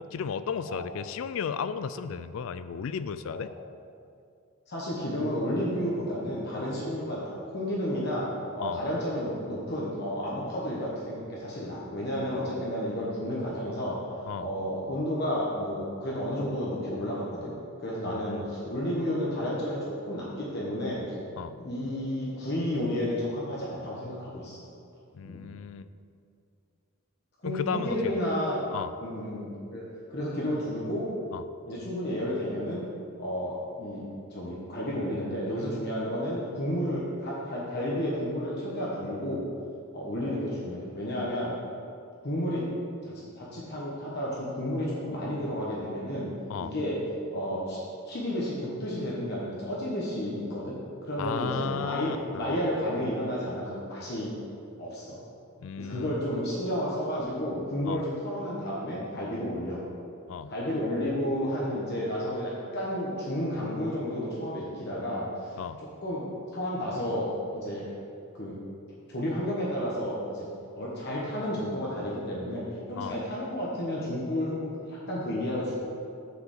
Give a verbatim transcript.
기름 어떤 거 써야 돼? 그냥 식용유 아무거나 쓰면 되는 거야? 아니면 뭐 올리브 써야 돼? 사실 기름은 올리브유보다는 다른 식용유가 나아. 콩기름이나 어, 어. 발연점이 높, 높은 어, 아보카도 유 같은 게 사실 나아. 왜냐하면 어쨌든 간에 이걸 굽는 과정에서 어. 어, 온도가 뭐 그래도 어느 정도 높이 올라가거든. 그래서 나는 음. 올리브유는 발연점이 조금 낮기 때문에 어. 이 구이 요리에는 적합하지 않다고 생각하고 있어. 음. 음. 그럼 그 콩, 다음은 어떻게 돼? 콩기름이나 어. 음, 음, 음. 그래- 그래서 기름을 두르고 어. 이제 충분히 예열이 되면은 어, 이 저기 갈비를 올리는데 여기서 중요한 거는 국물 가- 갈, 갈비의 국물을 최대한 두르고 어, 올리는 게 중요해. 왜냐하면 국물이 자칫, 자칫하다가 좀 국물이 조금 많이 들어가게 되면은 어. 이게 어, 치- 튀기듯이 굽듯이 되는 게 아니라 쪄지듯이 익거든. 그러면은 이제 마이 아. 마이야르 반응이 일어나지 않아서 맛이 없어. 그래서 그걸 음. 좀 신경을 써가지고 국물을 어. 좀 털어낸 다음에 갈비를 올려. 어. 갈비를 올리고 한 이제 나서 약간 중강불 정도로 처음에 익히다가 어. 조금 상황 봐서 이제 그 조리 환경에 따라서 이제 얼- 잘 타는 정도가 다르기 때문에 좀 잘 어. 타는 것 같으면 중불 혹은 약간 그 이하로 주고